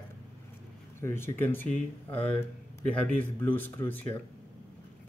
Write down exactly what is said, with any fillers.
So as you can see, uh, we have these blue screws here.